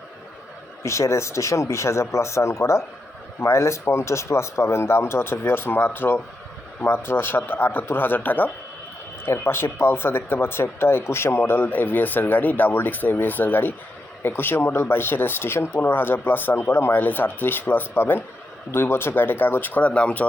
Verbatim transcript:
বিশের স্টেশন বিশ হাজার প্লাস রান করা, মাইলেজ পঞ্চাশ প্লাস পাবেন। দাম হচ্ছে ভিউয়ার্স মাত্র মাত্র সাত আটাত্তর হাজার টাকা। এর পাশে পালসার দেখতে পাচ্ছি একটা একুশে মডেল এভিএসের গাড়ি, ডাবল ডিস্ক এভিএসের গাড়ি, একুশে মডেল বাইশের স্টেশন পনেরো হাজার প্লাস রান করা, মাইলেজ আটত্রিশ প্লাস পাবেন। দুই বছর গাড়িতে কাগজ করা। দাম